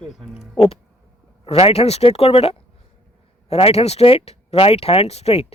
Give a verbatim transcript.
Right hand straight কর বেটা, right hand straight, right hand straight.